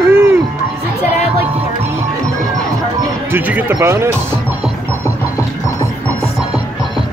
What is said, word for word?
It said I had like thirty. Did you get the bonus?